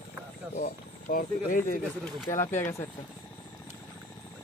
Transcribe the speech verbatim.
Tilapia গেছে একটা।